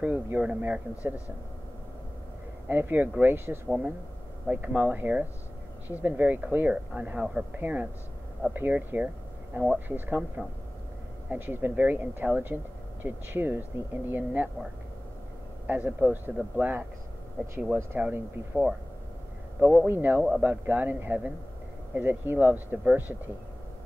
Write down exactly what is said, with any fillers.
prove you're an American citizen. And if you're a gracious woman, like Kamala Harris, she's been very clear on how her parents appeared here and what she's come from. And she's been very intelligent to choose the Indian network, as opposed to the blacks that she was touting before. But what we know about God in heaven is that He loves diversity,